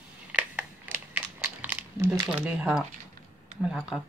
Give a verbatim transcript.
نضيفو عليها ملعقه